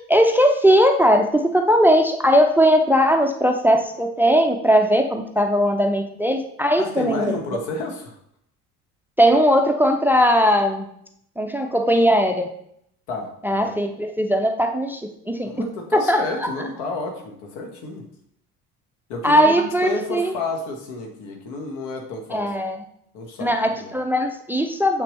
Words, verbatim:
Eu esquecia, cara, esqueci totalmente. Aí eu fui entrar nos processos que eu tenho pra ver como que tava o andamento deles. Aí Ah, que eu tem mais de um lembrei. processo? Tem um outro contra. Como chama? Companhia aérea. Tá, Ah, tá. sim, precisando, eu taco no chip. Enfim. Tá, tá certo, não, tá ótimo, tá certinho. Eu queria que na Aí, por Espanha fosse fim. fácil assim aqui. Aqui não, não é tão fácil. É... Não Não, sabe aqui como é. pelo menos isso é bom.